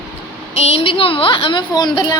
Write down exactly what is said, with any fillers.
एंदी कम वो हमें फोन दे ले